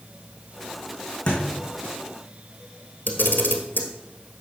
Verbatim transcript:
(no speech)